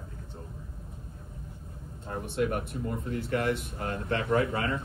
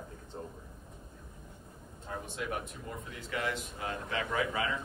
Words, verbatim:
I think it's over. All right, we'll say about two more for these guys. Uh, in the back right, Reiner.